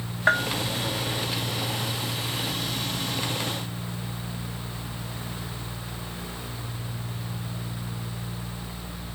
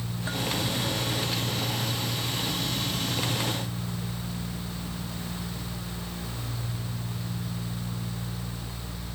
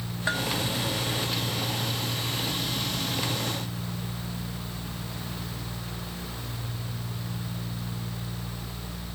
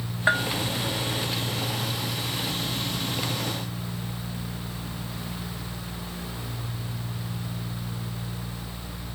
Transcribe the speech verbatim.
(no speech)